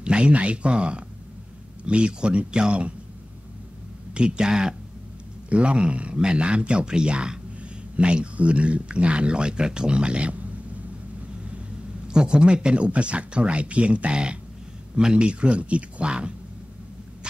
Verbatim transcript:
ไหนๆก็มีคนจองที่จะล่องแม่น้ำเจ้าพระยาในคืนงานลอยกระทงมาแล้วก็คงไม่เป็นอุปสรรคเท่าไหร่เพียงแต่มันมีเครื่องกีดขวาง